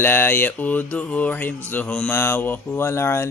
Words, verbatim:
لا يؤوده حفظهما وهو العلي